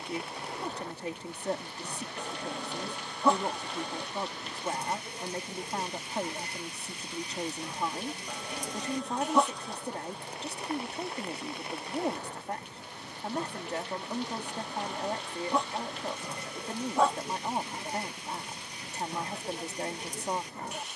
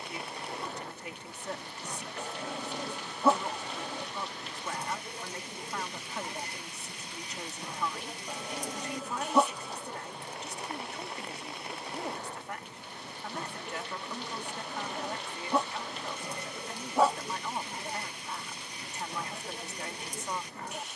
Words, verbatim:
not imitating certain deceits of races, where lots of people at gardens where, when they can be found at home at any suitably chosen time, between five and six yesterday, just to do the tokenism with the warmest effect, a messenger from Uncle Stefan Alexievich Alexos with the news that my aunt had very bad, and my husband is going to the Sarkar.